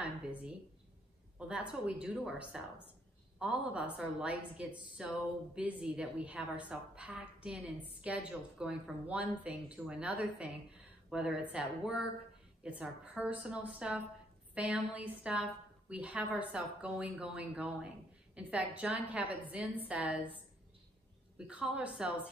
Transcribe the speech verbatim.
I'm busy. Well, that's what we do to ourselves. All of us, our lives get so busy that we have ourselves packed in and scheduled going from one thing to another thing, whether it's at work, it's our personal stuff, family stuff. We have ourselves going, going, going. In fact, Jon Kabat-Zinn says, we call ourselves